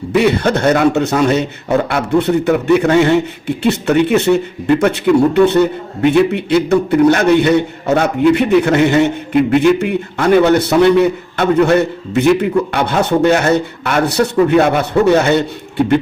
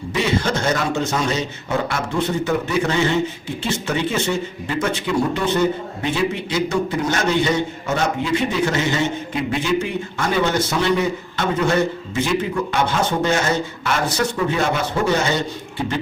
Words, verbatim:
बेहद हैरान परेशान है। और आप दूसरी तरफ देख रहे हैं कि किस तरीके से विपक्ष के मुद्दों से बीजेपी एकदम तिलमिला गई है। और आप ये भी देख रहे हैं कि बीजेपी आने वाले समय में अब जो है बीजेपी को आभास हो गया है, आरएसएस को भी आभास हो गया है कि